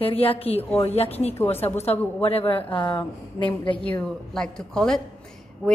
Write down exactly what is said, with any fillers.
teriyaki or yakiniku or sabu sabu, whatever uh, name that you like to call it.